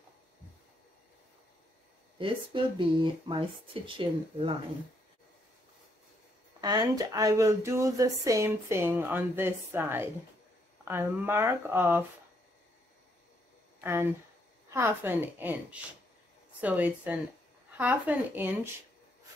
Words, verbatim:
This will be my stitching line. And I will do the same thing on this side. I'll mark off and half an inch. So it's an half an inch